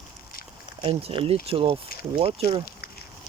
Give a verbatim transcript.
and a little of water